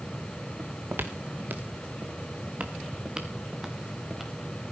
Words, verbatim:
(no speech)